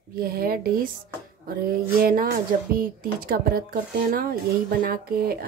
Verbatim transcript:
ये है डिश और ये ना जब भी तीज का व्रत करते हैं ना यही बना के